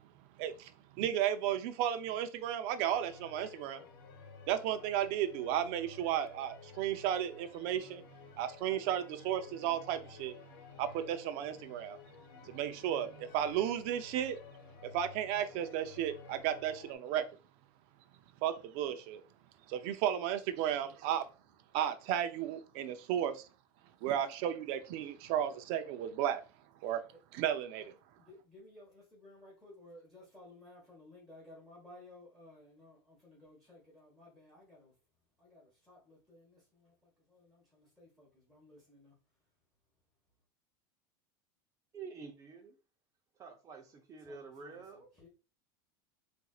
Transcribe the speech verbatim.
Hey, nigga, hey, boys, you follow me on Instagram? I got all that shit on my Instagram. That's one thing I did do. I made sure I, I screenshotted information. I screenshotted the sources, all type of shit. I put that shit on my Instagram to make sure if I lose this shit, if I can't access that shit, I got that shit on the record. Fuck the bullshit. So if you follow my Instagram, I I tag you in the source where I show you that King Charles the Second was black or melanated. Give me your Instagram right quick, or just follow mine from the link that I got in my bio. Uh, and I'm finna go check it out. My bad, I got a I got a shoplifter in this motherfucker, and I'm trying to stay focused, but I'm listening now. He ain't did it. Top flight security of the rail.